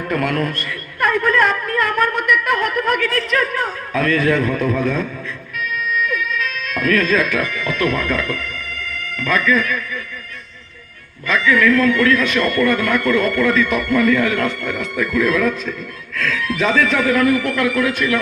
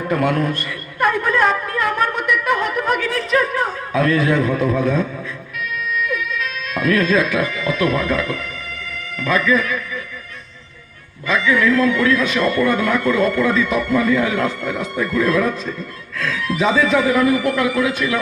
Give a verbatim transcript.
একটা মানুষ, তাই বলে আপনি আমার মতো একটা হতভাগিনীর জন্য? আমি এই যে হতভাগা, আমি এই যে একটা হতভাগা, ভাগ্যে ভাগ্যে নির্মম পরিহাসে অপরাধ না করে অপরাধী তকমা নিয়ে আজ রাস্তায় রাস্তায় ঘুরে বেড়াচ্ছে। যাদের যাদের আমি উপকার করেছিলাম